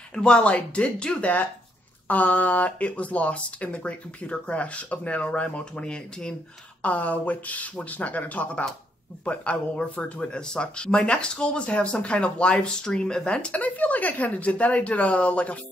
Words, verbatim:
And while I did do that, uh, it was lost in the great computer crash of NaNoWriMo twenty eighteen, uh, which we're just not going to talk about, but I will refer to it as such. My next goal was to have some kind of live stream event, and I feel like I kind of did that. I did a like a